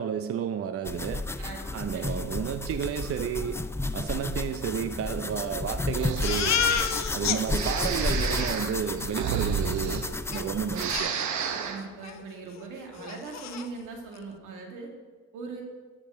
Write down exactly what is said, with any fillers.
சுலபம் வராது. அந்த உணர்ச்சிகளையும் சரி, வசனத்தையும் சரி, க வார்த்தைகளையும் சரி, அது இந்த மாதிரி பாடல்கள் மூலமாக வந்து வெளிப்படுகிறது எனக்கு ரொம்ப மகிழ்ச்சியாக. கண்டிப்பா. இப்ப நீங்க ரொம்பவே அழகா சொன்னீங்கன்னு தான் சொல்லணும். அதாவது ஒரு